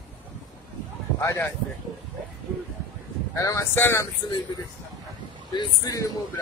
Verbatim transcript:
Aja. Ana masana mseme hivi. Sisi ni mobile.